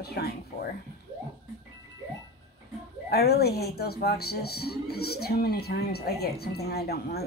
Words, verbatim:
I was trying for. I really hate those boxes because too many times I get something I don't want.